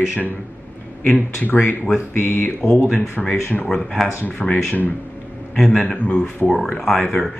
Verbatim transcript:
integrate with the old information or the past information, and then move forward, either